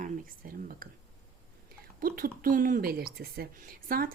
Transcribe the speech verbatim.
vermek isterim bakın. Bu tuttuğunun belirtisi. Zaten